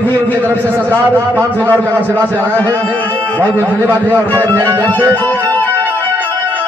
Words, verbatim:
की तरफ से सरकार पांच सौ रुपये का सेवा से आया है, बहुत बहुत धन्यवाद है। और